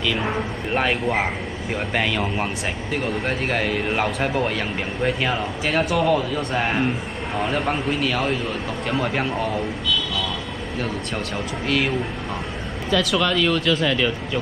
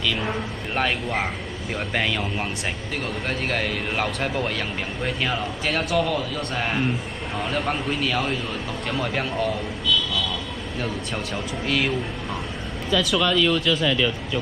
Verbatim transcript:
金赖瓜就会变用原色，这个就跟这个老菜脯的样面过听咯。今日做好就是嗯，哦，你放几年后，伊就逐渐会变乌，哦，你就悄悄出油，哦。再出个油就是就。